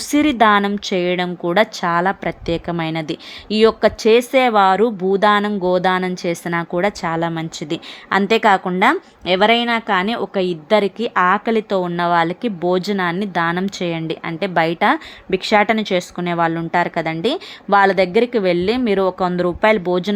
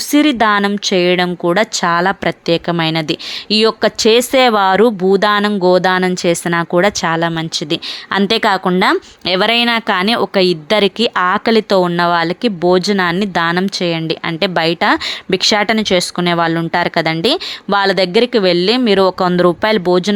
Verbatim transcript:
ఉసిరి దానం చేయడం కూడా చాలా ప్రత్యేకమైనది. ఈ యొక్క చేసేవారు భూదానం గోదానం చేసినా కూడా చాలా మంచిది. అంతేకాకుండా ఎవరైనా కానీ ఒక ఇద్దరికి ఆకలితో ఉన్న వాళ్ళకి భోజనాన్ని దానం చేయండి. అంటే బయట భిక్షాటన చేసుకునే వాళ్ళు ఉంటారు కదండి, వాళ్ళ దగ్గరికి వెళ్ళి మీరు ఒక వంద రూపాయలు భోజనం